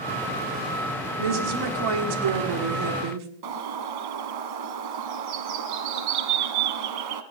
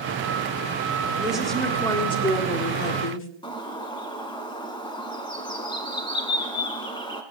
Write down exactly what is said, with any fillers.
This is your client's normal.